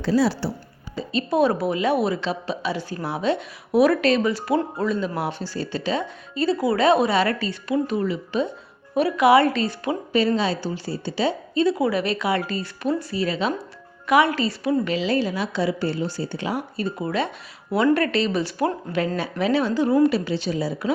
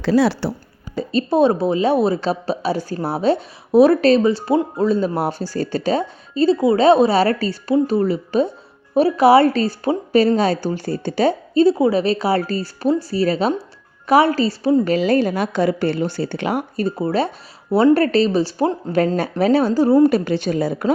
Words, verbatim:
இருக்குன்னு அர்த்தம். இப்போ ஒரு பவுலில் ஒரு கப் அரிசி மாவு, ஒரு டேபிள் ஸ்பூன் உளுந்து மாவும் சேர்த்துட்டு இது கூட ஒரு அரை டீஸ்பூன் தூளுப்பு, ஒரு கால் டீஸ்பூன் பெருங்காயத்தூள் சேர்த்துட்டு இது கூடவே கால் டீஸ்பூன் சீரகம், கால் டீஸ்பூன் வெள்ளை இல்லைனா கருப்பு எள்ளும் சேர்த்துக்கலாம். இது கூட ஒன்றரை டேபிள் ஸ்பூன் வெண்ணெய். வெண்ணெய் வந்து ரூம் டெம்பரேச்சரில் இருக்கணும்.